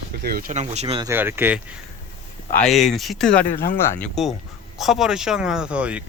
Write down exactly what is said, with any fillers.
그래서 이 차량 보시면 제가 이렇게 아예 시트 다리를 한 건 아니고 커버를 씌워놔서